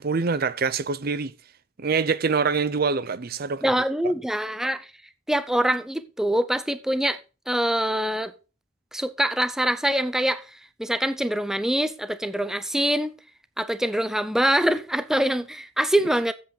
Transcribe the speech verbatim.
Purin ada resiko sendiri. Ngejekin orang yang jual dong, nggak bisa dong. Oh, enggak. Tiap orang itu pasti punya eh, suka rasa-rasa yang kayak misalkan cenderung manis atau cenderung asin atau cenderung hambar atau yang asin banget.